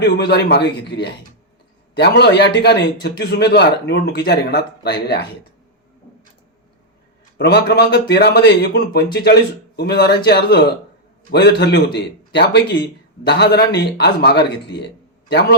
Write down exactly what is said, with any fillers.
उमेदवारी मागे घेतलेली आहे. त्यामुळे या ठिकाणी छत्तीस उमेदवार निवडणुकीच्या रिंगणात राहिलेले आहेत. प्रभाग क्रमांक तेरा मध्ये एकूण पंचेचाळीस उमेदवारांचे अर्ज वैध ठरले होते. त्यापैकी दहा जणांनी आज माघार घेतली आहे. त्यामुळे